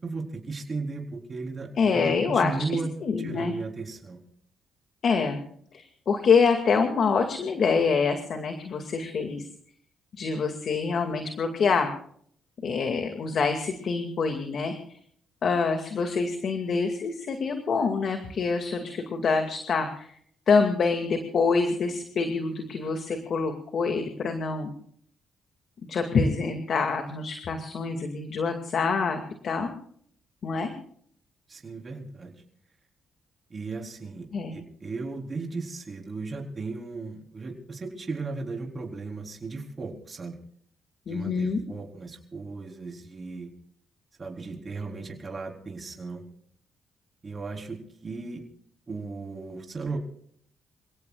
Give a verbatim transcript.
Eu vou ter que estender, porque ele ainda ele É, eu acho que continua sim, tirando minha né. atenção. É, porque é até uma ótima ideia essa, né, que você fez, de você realmente bloquear, eh, usar esse tempo aí, né. Hã, se você estendesse seria bom, né, porque a sua dificuldade está também depois desse período que você colocou ele para não te apresentar as notificações ali de WhatsApp e tal, não é? Sim, verdade. E assim, e É. eu desde cedo eu já tenho eu já eu sempre tive na verdade um problema, assim, de foco, sabe. De manter Uhum. foco nas coisas, de, sabe, de ter realmente aquela atenção. E eu acho que o celu